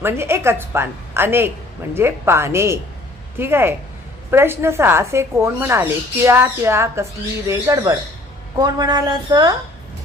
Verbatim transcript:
म्हणजे एकच पान, अनेक म्हणजे पाने. ठीक आहे. प्रश्न सहा, असे कोण म्हणाले, तिळा तिळा कसली रे गडबड. कोण म्हणाल असं?